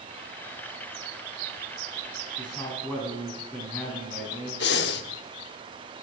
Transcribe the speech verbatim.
This hot weather we've been having lately.